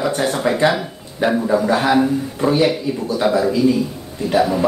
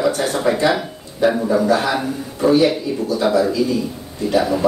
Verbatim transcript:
Dapat saya sampaikan, dan mudah-mudahan proyek Ibu Kota Baru ini tidak membawa